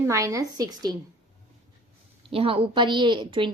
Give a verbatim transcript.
minus sixteen, यहाँ ऊपर ये ट्वेंटी